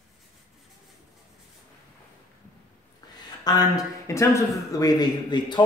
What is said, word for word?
And in terms of the way they, they talk